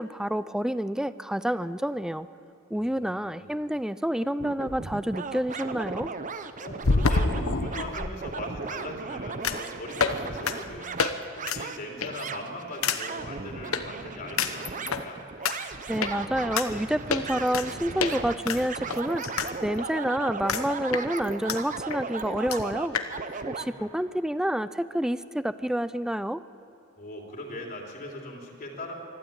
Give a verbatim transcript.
바로 버리는 게 가장 안전해요. 우유나 햄 등에서 이런 변화가 자주 느껴지셨나요? 네, 맞아요. 유제품처럼 신선도가 중요한 식품은 냄새나 맛만으로는 안전을 확신하기가 어려워요. 혹시 보관 팁이나 체크리스트가 필요하신가요? 오, 그러게. 나 집에서 좀 쉽게 따라